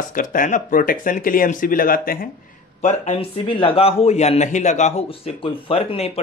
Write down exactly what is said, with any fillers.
करता है ना, प्रोटेक्शन के लिए एमसीबी लगाते हैं, पर एमसीबी लगा हो या नहीं लगा हो उससे कोई फर्क नहीं पड़ता।